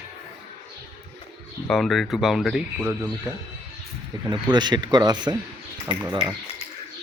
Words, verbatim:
boundary two boundary পুরো জমিটা এখানে পুরো সেট করা আছে, আপনারা